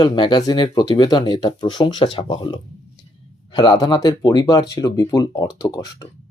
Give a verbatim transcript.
ম্যাগাজিনের প্রতিবেদনে তার প্রশংসা ছাপা হলো। রাধানাথের পরিবার ছিল বিপুল অর্থকষ্ট।